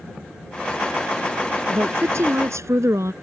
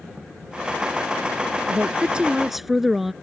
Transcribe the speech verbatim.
About fifteen minutes further on,